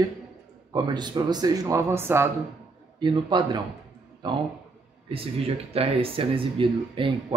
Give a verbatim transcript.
como eu disse para vocês, no avançado e no padrão. Então, esse vídeo aqui está sendo exibido em